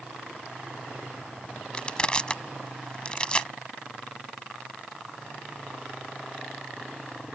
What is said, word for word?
(no speech)